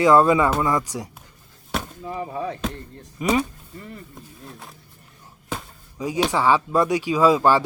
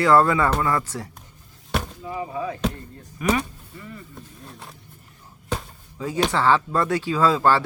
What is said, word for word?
হবে না মনে হচ্ছে না ভাই হুম হয়ে গেছে হাত বাদে কিভাবে পা